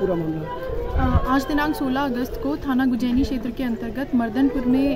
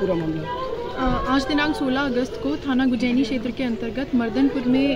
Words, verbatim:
पूरा मामला? आज दिनांक सोलह अगस्त को थाना गुजैनी क्षेत्र के अंतर्गत मर्दनपुर में